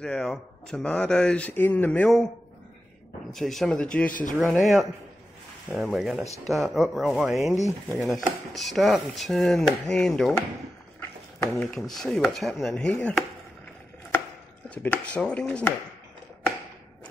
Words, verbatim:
Our tomatoes in the mill. You can see some of the juice has run out, and we're going to start, oh wrong way Andy, we're going to start and turn the handle, and you can see what's happening here. That's a bit exciting, isn't it?